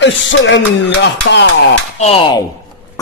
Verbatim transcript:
Excellent! Oh!